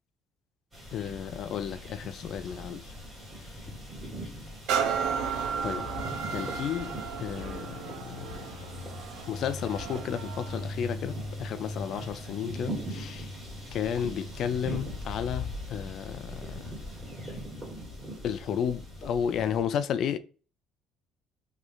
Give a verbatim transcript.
آه، اقول لك اخر سؤال من عندي. طيب كان في آه، مسلسل مشهور كده في الفترة الأخيرة كده، في آخر مثلا عشر سنين كده، كان بيتكلم على آه، الحروب، أو يعني هو مسلسل إيه